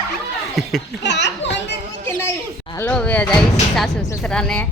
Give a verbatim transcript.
હાલો હવે જાય છે સાસુ સસરાને